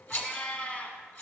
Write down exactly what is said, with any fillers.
(no speech)